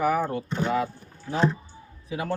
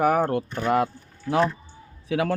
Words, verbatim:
karot rat no. Cinnamon